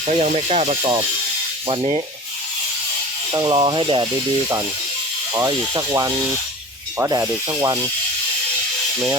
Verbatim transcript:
ก็ยังไม่กล้าประกอบวันนี้ต้องรอให้แดดดีๆก่อนขออีกสักวันขอแดดอีกสักวัน